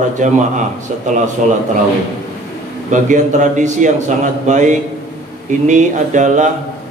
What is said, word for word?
jamaah setelah sholat tarawih. Bagian tradisi yang sangat baik ini adalah